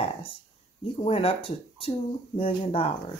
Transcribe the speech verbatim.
You can win up to two million dollars.